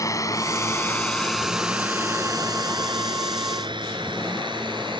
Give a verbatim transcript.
(no speech)